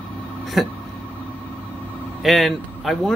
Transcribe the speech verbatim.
And I wanted